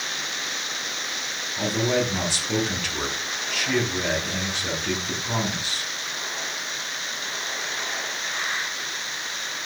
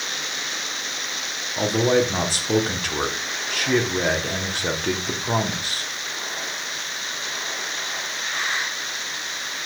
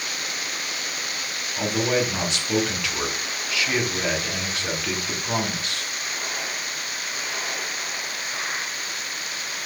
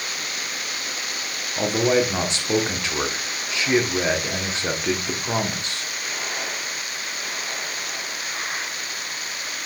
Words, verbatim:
Although I had not spoken to her, she had read and accepted the promise.